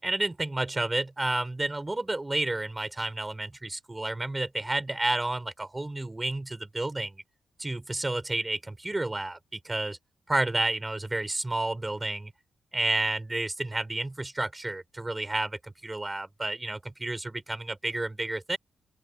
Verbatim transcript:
and I didn't think much of it. Um, then a little bit later in my time in elementary school, I remember that they had to add on like a whole new wing to the building to facilitate a computer lab because prior to that, you know, it was a very small building and they just didn't have the infrastructure to really have a computer lab. But, you know, computers were becoming a bigger and bigger thing.